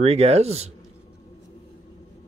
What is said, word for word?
Rodriguez.